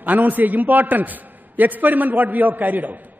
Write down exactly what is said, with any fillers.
announce the important experiment what we have carried out.